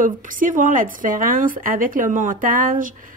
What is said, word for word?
Vous puissiez voir la différence avec le montage